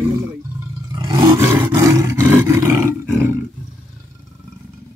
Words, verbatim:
भाई।